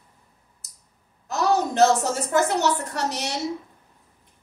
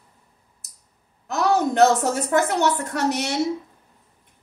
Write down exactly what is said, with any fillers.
Oh no, so this person wants to come in